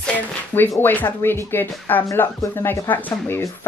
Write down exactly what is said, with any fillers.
We've always had really good um, luck with the mega packs, haven't we? We've